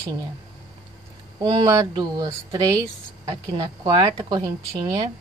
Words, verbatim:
Uma, duas, três, aqui na quarta correntinha,